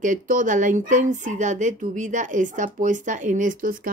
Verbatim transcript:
que toda la intensidad de tu vida está puesta en estos caminos.